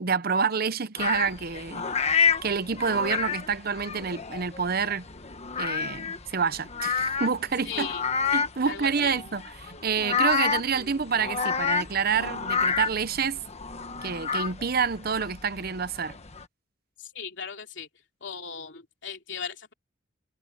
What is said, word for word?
de aprobar leyes que hagan que, que el equipo de gobierno que está actualmente en el, en el poder eh, se vaya. Buscaría, sí. buscaría eso. Eh, creo que tendría el tiempo para que sí, para declarar, decretar leyes que, que impidan todo lo que están queriendo hacer. Sí, claro que sí. O eh, llevar esas